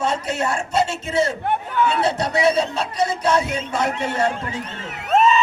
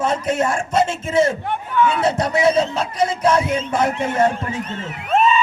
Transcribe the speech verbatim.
வாழ்க்கையை அர்ப்பணிக்கிறேன். இந்த தமிழக மக்களுக்காக என் வாழ்க்கையை அர்ப்பணிக்கிறேன்.